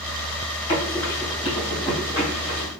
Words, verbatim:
(no speech)